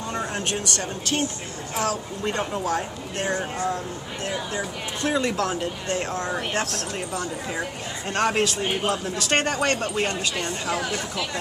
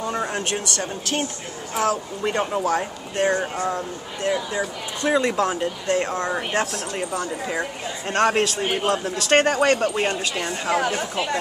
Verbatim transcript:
Honor on June seventeenth. Uh, we don't know why. They're, um, they're, they're clearly bonded. They are definitely a bonded pair. And obviously we'd love them to stay that way, but we understand how difficult that is.